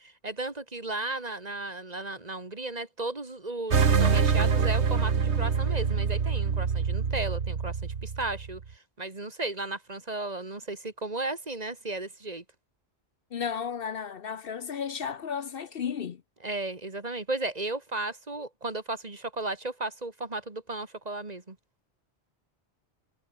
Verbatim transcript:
É tanto que lá na, na, lá na, na Hungria, né, todos os são recheados é o formato de croissant mesmo. Mas aí tem um croissant de Nutella, tem um croissant de pistache. Mas não sei, lá na França, não sei se como é assim, né? Se é desse jeito. Não, lá na, na França, rechear croissant é crime. É, exatamente. Pois é, eu faço, quando eu faço de chocolate, eu faço o formato do pão ao chocolate mesmo.